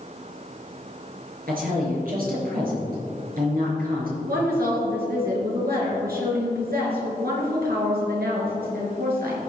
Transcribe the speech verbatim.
I tell you, just at present, I'm not contemplating. One result of this visit was a letter which showed him possessed with wonderful powers of analysis and foresight.